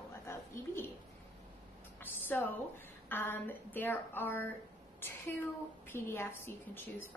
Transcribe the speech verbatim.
about E B. So um, there are two P D Fs you can choose from.